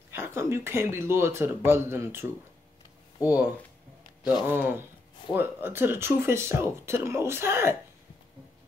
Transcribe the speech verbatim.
How come you can't be loyal to the brothers and the truth? Or the um or to the truth itself, to the Most High?